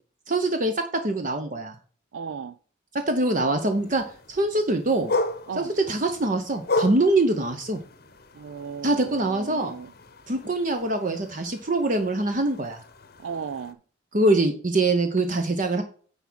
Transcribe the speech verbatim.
선수들까지 싹 다 들고 나온 거야. 어. 싹 다 들고 나와서 그러니까 선수들도 어. 선수들 다 같이 나왔어. 감독님도 나왔어. 어. 다 데리고 나와서 불꽃 야구라고 해서 다시 프로그램을 하나 하는 거야. 어. 그걸 이제 이제는 그걸 다 제작을